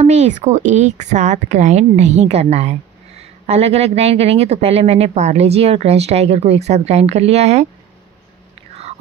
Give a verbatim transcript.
हमें इसको एक साथ ग्राइंड नहीं करना है, अलग अलग ग्राइंड करेंगे। तो पहले मैंने पार्ले जी और क्रंच टाइगर को एक साथ ग्राइंड कर लिया है